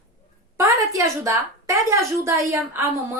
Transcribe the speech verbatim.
Para te ajudar, pede ajuda aí a, a mamãe.